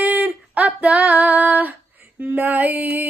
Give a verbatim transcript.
up the night.